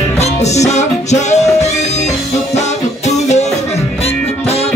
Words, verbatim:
The sun